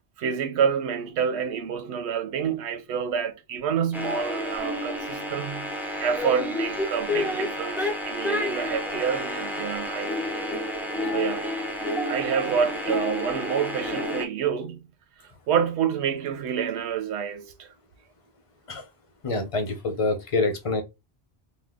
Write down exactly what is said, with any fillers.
physical, mental, and emotional well-being. I feel that even a small, uh, consistent effort make a big difference in living a happier, healthier life. So yeah, I have got uh, one more question for you. What foods make you feel energized? Yeah, thank you for the clear explanation.